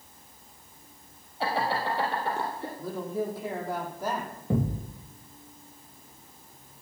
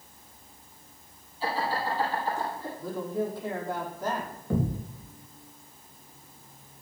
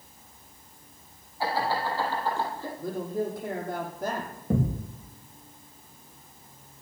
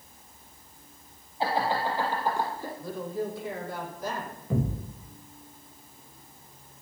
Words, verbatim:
Little he'll care about that.